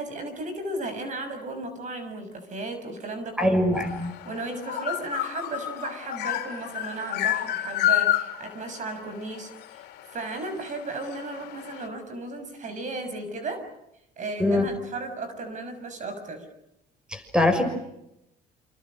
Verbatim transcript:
انا كده كده زهقانه قاعده جوه المطاعم والكافيهات والكلام ده كله. ايوه. ونويتي فخلاص انا حابه اشوف بقى، حابه اكل مثلا وانا على البحر، حابه اتمشى على الكورنيش. فانا بحب قوي ان انا اروح مثلا لو رحت مدن ساحليه زي كده، آه، ان انا مم. اتحرك اكتر، ان انا اتمشى اكتر. تعرفي